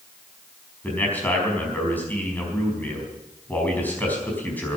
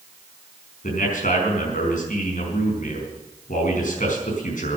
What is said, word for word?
The next I remember is eating a rude meal while we discussed the future